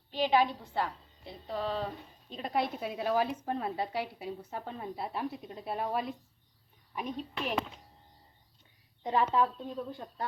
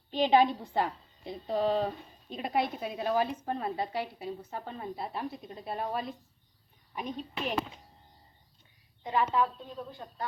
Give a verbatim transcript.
पेंड आणि भुसा, तर इकडं काही ठिकाणी त्याला वालीस पण म्हणतात, काही ठिकाणी भुसा पण म्हणतात, आमच्या तिकडे त्याला वालीस. आणि ही पेंड. तर आता तुम्ही बघू शकता